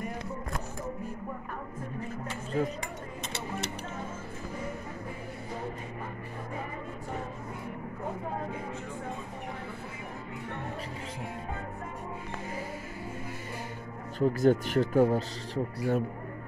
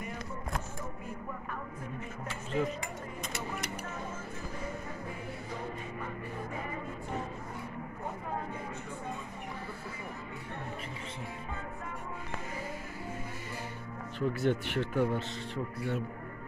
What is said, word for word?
Just çok güzel tişörtler var. Çok güzel